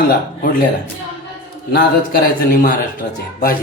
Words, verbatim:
कांदा फोडलेला नादच करायचं नाही महाराष्ट्राचे भाजी